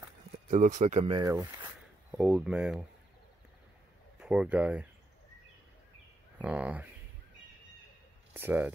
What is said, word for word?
It looks like a male, old male. Poor guy. Aw, sad.